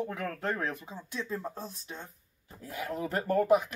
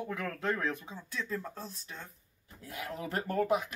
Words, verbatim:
What we're going to do is we're going to dip in my other stuff and add a little bit more back